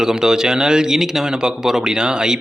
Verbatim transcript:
Welcome to our channel. இன்னைக்கு நம்ம என்ன பார்க்க போறோம் அப்படின்னா